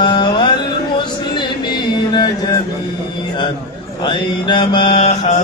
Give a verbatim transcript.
والمسلمين جميعا أينما